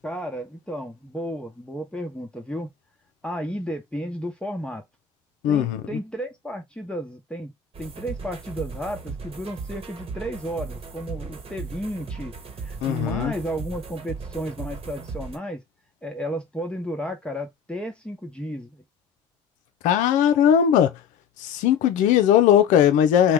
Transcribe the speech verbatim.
Cara, então, boa, boa pergunta, viu? Aí depende do formato. Tem, tem Uhum. três partidas, tem, tem três partidas rápidas que duram cerca de três horas, como o T vinte, Uhum. mais algumas competições mais tradicionais, é, elas podem durar, cara, até cinco dias. Caramba! Cinco dias, ô louca, é, mas é,